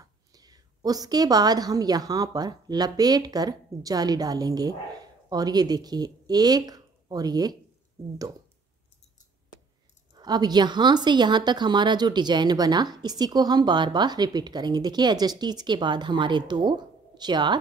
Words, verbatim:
उसके बाद हम यहाँ पर लपेट कर जाली डालेंगे और ये देखिए एक और ये दो। अब यहाँ से यहाँ तक हमारा जो डिजाइन बना इसी को हम बार बार रिपीट करेंगे। देखिए एज स्टिच के बाद हमारे दो, चार